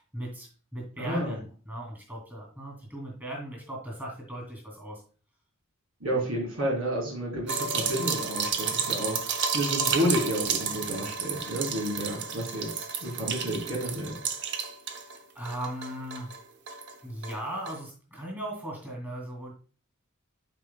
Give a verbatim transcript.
mit mit Ah. Bergen, ne? Und ich glaube, da ne, To-do mit Bergen, ich glaube, das sagt dir deutlich was aus. Ja, auf jeden Fall, ne? Also 'ne gewisse Verbindung auch, dass es ja auch 'ne Symbolik ja auch irgendwo darstellt, ne, so in der was wir so vermitteln generell. Ähm, ja, also, das kann ich mir auch vorstellen, also